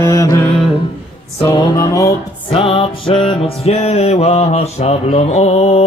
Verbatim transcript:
Co nam obca przemoc wzięła szablą